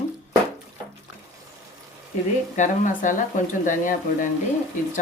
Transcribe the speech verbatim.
ఇది గరం మసాలా, కొంచెం ధనియా పొడి అండి. ఇది